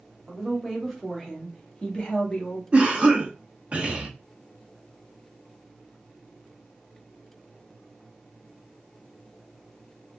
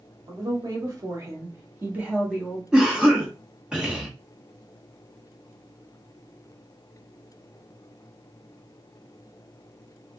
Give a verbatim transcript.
A little way before him he beheld the old